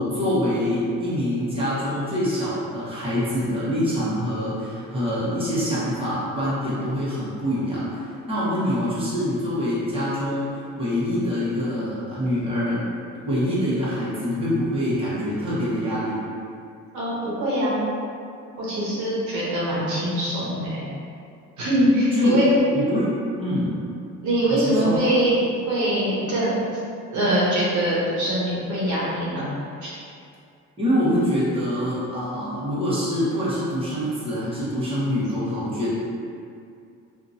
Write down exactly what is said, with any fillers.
作为一名家中最小的孩子的立场和和一些想法、观点都会很不一样。那我问你哦，就是你作为家中唯一的一个，呃，女儿，唯一的一个孩子，你会不会感觉特别的压力？呃，不会呀，我其实觉得蛮轻松的诶。因就为你不会嗯，你为什么你先说。会会这样呃觉得生女会压力呢？因为我会觉得，呃，如果是不管是独生子还是独生女都好，我觉